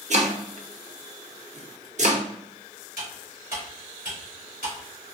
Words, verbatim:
(no speech)